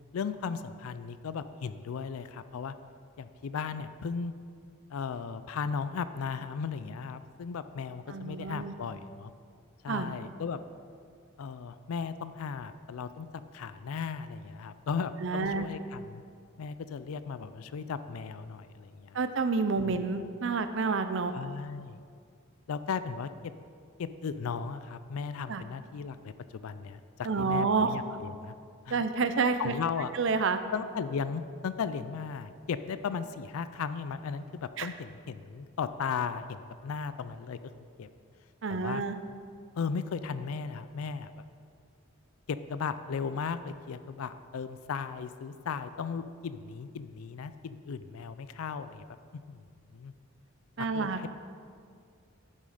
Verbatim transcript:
เรื่องความสัมพันธ์นี้ก็แบบเห็นด้วยเลยครับเพราะว่าอย่างที่บ้านเนี่ยเพิ่งเอ่อพาน้องอาบน้ำอะไรอย่างเงี้ยครับซึ่งแบบแมวมันก็อ๋จะไม่ได้อาบอบ่อยเนาะใช่ค่ะก็แบบเอ่อแม่ต้องอาบแต่เราต้องจับขาหน้าอะไรอย่างเงี้ยครับก็แบบอต้องช่วยากันแม่ก็จะเรียกมาแบบมาช่วยจับแมวหน่อยอะไรอย่างเงี้ยก็จะมีโมเมนต์น่ารักๆเนาะใช่แล้วกลายเป็นว่าเก็บเก็บอึน้องอะครับแม่ทำเป็นหน้าค่ะที่หลักเลยปัจจุบันเนี่ยจากอ๋ที่แม่แบบไม่อยากอเลี้ยงนะ ใช่ๆๆคของเราอะล้ายๆกันเลยค่ะตั้งแต่เลี้ยงตั้งแต่เลี้ยงมาเก็บได้ประมาณสี่ถึงห้าครั้งเองมั้งอันนั้นคือแบบต้องเห็นเห็นต่อตาเห็นกับหน้าตรงนั้นเลยก็คือเก็บอแต่ว่าาเออไม่เคยทันแม่เลยครับแม่อะแบบเก็บกระบะเร็วมากเลยเคลียร์กระบะเติมทรายซื้อทรายต้องกลิ่นนี้กลิ่นนี้นะกลิ่นอื่นแมวไม่เข้าอะไรอย่างเงี้ยแบบอื้อฮือเราน่ารัก ก็เลยให้